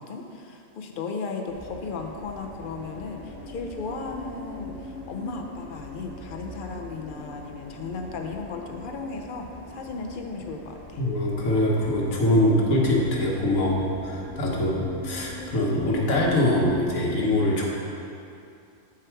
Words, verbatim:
혹시 너희 아이도 겁이 많거나 그러면은 제일 좋아하는 엄마 아빠가 아닌 다른 사람이나 아니면 장난감 이런 걸 좀 활용해서 사진을 찍으면 좋을 것 같아. 음, 그래, 그 좋은 꿀팁 되게 고마워. 나도 그런 우리 딸도 이제 이모를 좀